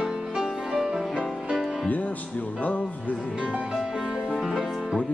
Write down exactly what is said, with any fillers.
Yes, you're lovely.